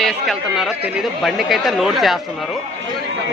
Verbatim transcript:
తీసుకెళ్తున్నారో తెలియదు, బండికైతే లోడ్ చేస్తున్నారు.